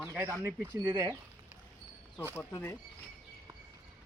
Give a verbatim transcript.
మనకైతే అన్ని ఇప్పించింది ఇదే. సో కొత్తది